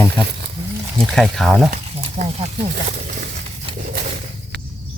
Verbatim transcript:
ครับเห็ดไข่ขาวเนาะใช่ครับนี่จ้ะ